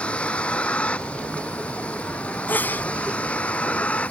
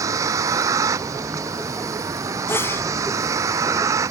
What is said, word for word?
(no speech)